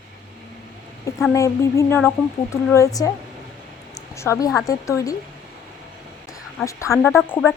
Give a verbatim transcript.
এখানে বিভিন্ন রকম পুতুল রয়েছে, সবই হাতের তৈরি। আর ঠান্ডাটা খুব